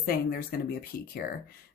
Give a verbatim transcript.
saying there's going to be a peak here.